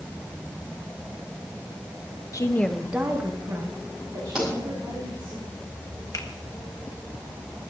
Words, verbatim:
She nearly died with fright.